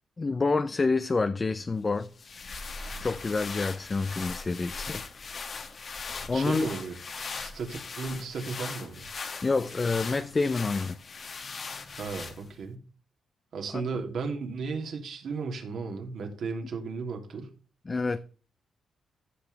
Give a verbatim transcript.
Bourne serisi var. Jason Bourne. Çok güzel bir aksiyon filmi serisi. Şey mi Onun oluyor? Static, bunun static var mı oluyor? yok e, Matt Damon oynuyor. Ha, okey. Aslında ben niyeyse hiç duymamışım lan onu. Matt Damon çok ünlü bir aktör. Evet.